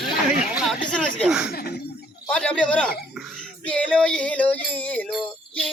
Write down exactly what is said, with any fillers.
பாட்டு அப்படியே வரும். ஏலோ ஏலோ ஏலோ